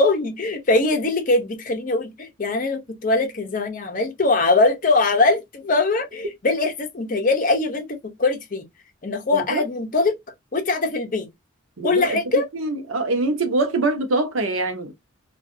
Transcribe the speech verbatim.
والله. فهي دي اللي كانت بتخليني اقول يعني انا لو كنت ولد كان زماني عملت وعملت وعملت، فاهمه؟ ده الاحساس متهيالي اي بنت فكرت فيه، ان اخوها قاعد بالظبط. منطلق وانت قاعده في البيت كل بالظبط، حاجه. احساس يعني اه ان انت جواكي برضو طاقه يعني.